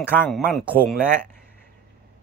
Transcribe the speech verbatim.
ข้างมั่นคงและ